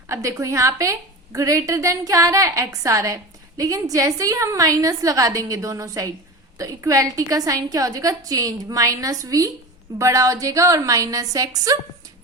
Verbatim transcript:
अब देखो यहाँ पे ग्रेटर देन क्या आ रहा है, एक्स आ रहा है, लेकिन जैसे ही हम माइनस लगा देंगे दोनों साइड तो इक्वालिटी का साइन क्या हो जाएगा, चेंज, माइनस वी बड़ा हो जाएगा और माइनस एक्स